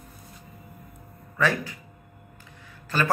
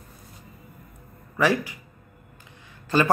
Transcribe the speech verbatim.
Right? তাহলে